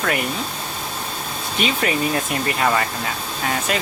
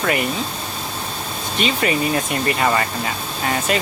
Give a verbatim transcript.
frame steel frame လေးနဲ့ဆင်ပေးထားပါတယ်ခင်ဗျအဲစိတ်